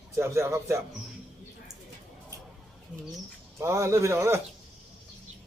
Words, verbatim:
แซ่บแซ่บครับแซ่บมาเลิกพี่น้องเลย